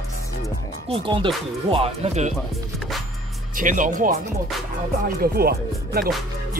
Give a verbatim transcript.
故宫的古画，那个乾隆画那么大大一个画，那个